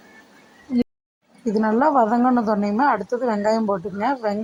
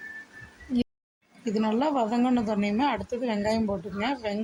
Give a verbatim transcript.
இது நல்லா வதங்கினதுனையுமே அடுத்தது வெங்காயம் போட்டுங்க. வெங்